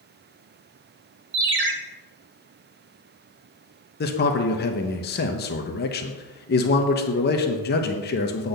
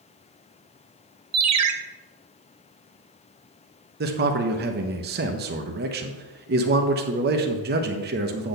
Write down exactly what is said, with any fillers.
This property of having a sense or direction is one which the relation of judging shares with all